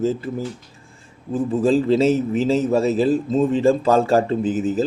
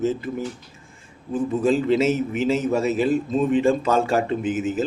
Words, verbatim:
வேற்றுமை உருபுகள் வினை வினை வகைகள் மூவிடம் பால் காட்டும் விகுதிகள்